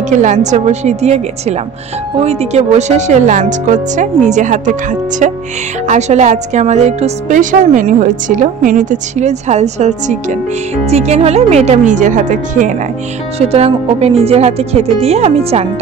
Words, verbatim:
কে লাঞ্চে বসিয়ে দিয়ে গেছিলাম। ওই দিকে বসে সে লাঞ্চ করছে, নিজে হাতে খাচ্ছে। আসলে আজকে আমাদের একটু স্পেশাল মেনু হয়েছিল। মেনুতে ছিল ঝাল ঝাল চিকেন। চিকেন হলে মেয়েটা নিজের হাতে খেয়ে নেয়, সুতরাং ওকে নিজের হাতে খেতে দিয়ে আমি চানটা